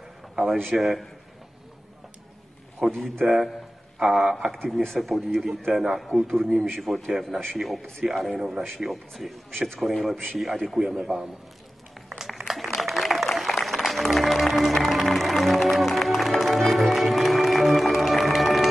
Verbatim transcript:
ale že chodíte a aktivně se podílíte na kulturním životě v naší obci a nejen v naší obci. Všecko nejlepší a děkujeme vám.